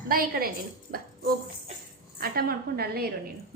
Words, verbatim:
ಬಾ ಈ ಕಡೆ ನೀನು ಬಾ ಹೋಗು ಆಟ ಮಾಡ್ಕೊಂಡು ಅಲ್ಲೇ ಇರು ನೀನು.